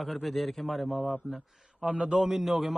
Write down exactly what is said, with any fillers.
रुपये दे रखे हमारे माँ बाप ने, हमने दो महीने हो गए